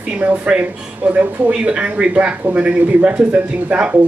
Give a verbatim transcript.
female frame, or they'll call you angry black woman and you'll be representing that all